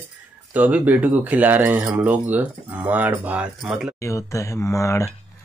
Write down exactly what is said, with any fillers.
तो अभी बेटू को खिला रहे हैं हम लोग माड़ भात। मतलब ये होता है माड़।